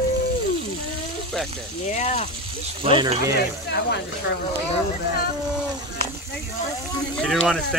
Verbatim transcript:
Back there. Yeah. She's playing her game. I wanted to throw it. She didn't want to stay.